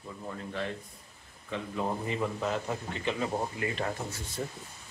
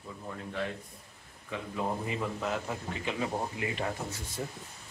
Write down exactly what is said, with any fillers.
Good morning guys. कल blog नहीं बन पाया था क्योंकि कल मैं बहुत लेट आया था ऑफिस से,